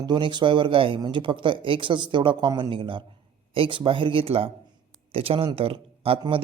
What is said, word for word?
दोन x Y वर्ग आहे म्हणजे फक्त एक्सच तेवढा कॉमन निघणार. एक्स बाहेर घेतला त्याच्यानंतर आतमध्ये